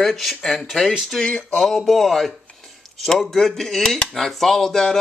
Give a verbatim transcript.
Rich and tasty. Oh boy, so good to eat. And I followed that up.